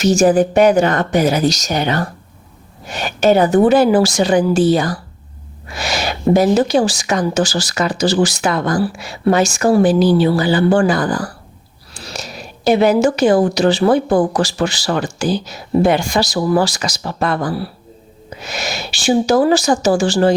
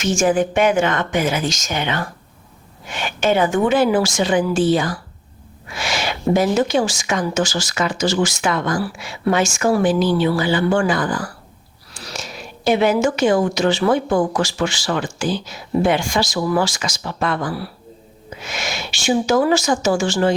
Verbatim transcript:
filla de pedra a pedra dixera. Era dura e non se rendía. Vendo que a uns cantos os cartos gustaban máis ca un meniño unha lambonada. E vendo que outros moi poucos por sorte, berzas ou moscas papaban. Xuntounos a todos no